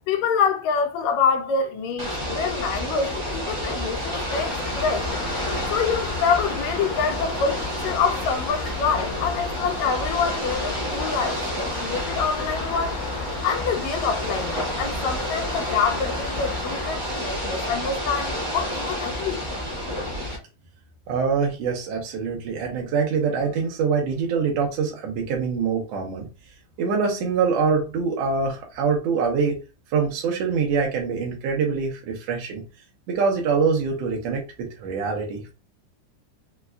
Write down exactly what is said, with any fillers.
People are careful about their image, their language, and even the emotions they express. So you never really get the full picture of someone's life, and it's like everyone uses two lives, the created online one and the real offline one. And sometimes the gap between the two can create misunderstanding or even envy. Uh, yes, absolutely. And exactly that. I think so. Why digital detoxes are becoming more common. Even a single or two uh, or two away from social media can be incredibly refreshing because it allows you to reconnect with reality.